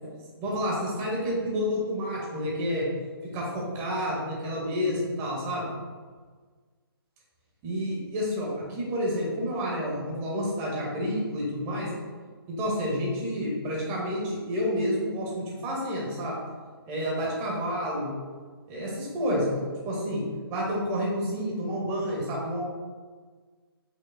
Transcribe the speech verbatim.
Vamos lá, você sai daquele piloto automático, né, que é ficar focado naquela mesa e tal, sabe? E, e assim, ó, aqui, por exemplo, como é uma área, vamos falar, uma cidade agrícola e tudo mais, então assim, a gente, praticamente, eu mesmo gosto muito de fazenda, sabe? É, andar de cavalo, é, essas coisas. Tipo assim, lá tem um corregozinho, tomar um banho, sabe? Tomar um